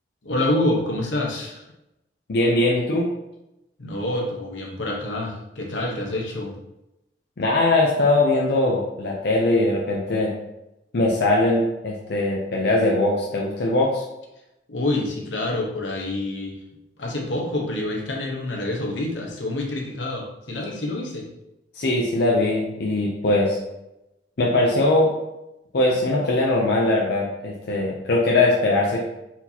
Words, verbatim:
Hola Hugo, ¿cómo estás? Bien, bien, ¿y tú? No, todo bien por acá. ¿Qué tal? ¿Qué has hecho? Nada, he estado viendo la tele y de repente me salen este peleas de box. ¿Te gusta el box? Uy, sí, claro, por ahí. Hace poco peleó el Canelo en Arabia Saudita. Estuvo muy criticado. ¿Sí, la, sí lo viste? Sí, sí la vi y pues me pareció pues una pelea normal, la verdad. Este, creo que era de esperarse.